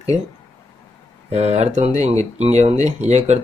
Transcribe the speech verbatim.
அடுத்து வந்து இங்கே இங்கே வந்து ஏக்கு